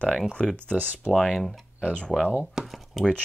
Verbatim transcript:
that includes the spline as well, which